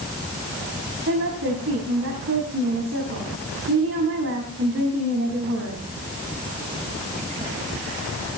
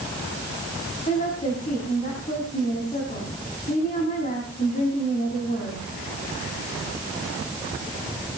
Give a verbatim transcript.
Give us your feet and got close to me in a circle, leaning on my left and drinking in every word.